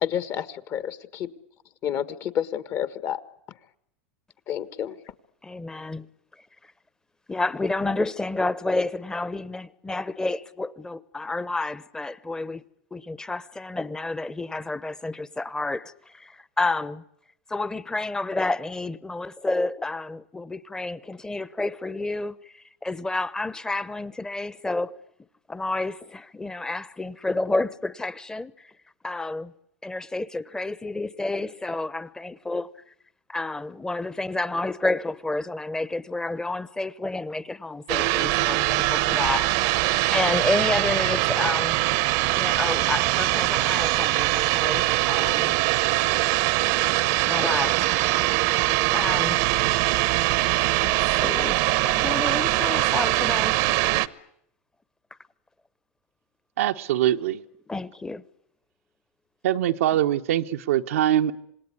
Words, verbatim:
I just ask for prayers to keep, you know, to keep us in prayer for that. Thank you. Amen. Yeah, we don't understand God's ways and how he na- navigates the, our lives, but boy, we, we can trust him and know that he has our best interests at heart. Um, so we'll be praying over that need. Melissa, um, we'll be praying, continue to pray for you as well. I'm traveling today, so I'm always, you know, asking for the Lord's protection. Um, interstates are crazy these days, so I'm thankful. Um, one of the things I'm always grateful for is when I make it to where I'm going safely and make it home safely. So I'm thankful for that. And any other needs, um, you know, oh, I have something to say. Um, all right. Um, Cindy, today? Absolutely. Thank you. Heavenly Father, we thank you for a time